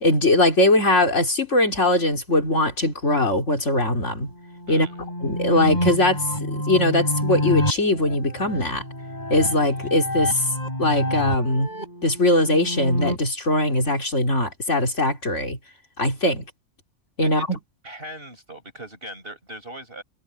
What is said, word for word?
It do, like they would have a super intelligence would want to grow what's around them, you know, like because that's you know that's what you achieve when you become that is like is this like um this realization that destroying is actually not satisfactory, I think, you It, know. it depends though, because again, there there's always a,